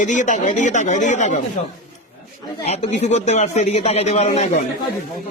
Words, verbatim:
এদিকে তাকাও, এদিকে তাকাও, এদিকে তাকাও। এত কিছু করতে পারছে, এদিকে তাকাইতে পারো না এখন।